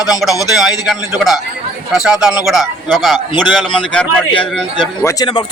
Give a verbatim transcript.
కూడా ఉదయం ఐదు గంటల నుంచి కూడా ప్రసాదాలను కూడా ఒక మూడు వేల మందికి ఏర్పాటు చేయడం జరిగింది. వచ్చిన భక్తులు